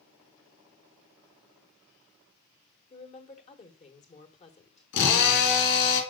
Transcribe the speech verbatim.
He remembered other things more pleasant.